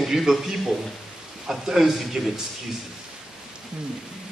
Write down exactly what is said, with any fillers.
group of people are those who give excuses. Hmm.